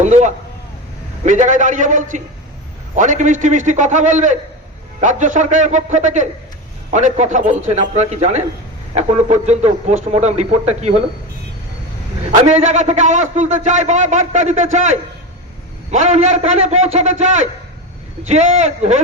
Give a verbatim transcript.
বন্ধুরা, আমি জায়গায় দাঁড়িয়ে বলছি, অনেক মিষ্টি মিষ্টি কথা বলবে রাজ্য সরকারের পক্ষ থেকে, অনেক কথা বলছেন। আপনারা কি জানেন এখনো পর্যন্ত পোস্টমর্টম রিপোর্টটা কি হলো? আমি এই জায়গা থেকে আওয়াজ তুলতে চাই বা বার্তা দিতে চাই, মাননীয়ার কানে পৌঁছাতে চাই যে